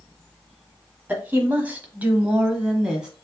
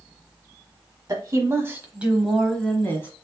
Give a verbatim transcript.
But he must do more than this.